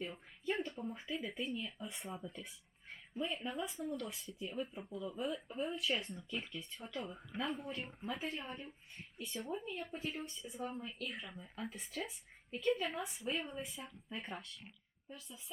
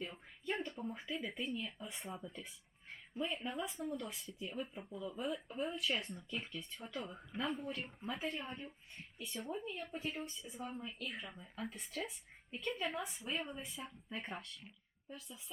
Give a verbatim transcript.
Як допомогти дитині розслабитись? Ми на власному досвіді випробували величезну кількість готових наборів, матеріалів, і сьогодні я поділюсь з вами іграми антистрес, які для нас виявилися найкращими. Перш за все,